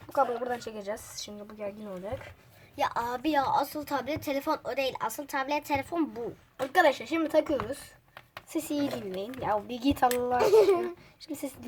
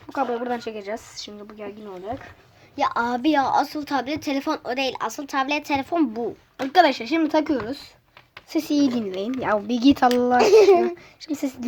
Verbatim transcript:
Bu kabloyu buradan çekeceğiz. Şimdi bu gergin olacak. Ya abi ya asıl tablet telefon o değil. Asıl tablet telefon bu. Arkadaşlar şimdi takıyoruz. Sesi iyi dinleyin. Ya bir git Allah aşkına. Şimdi sesi